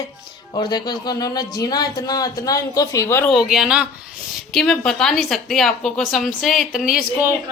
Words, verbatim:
और देखो इसको उन्होंने जीना इतना इतना इनको फीवर हो गया ना कि मैं बता नहीं सकती आपको, कसम से इतनी इसको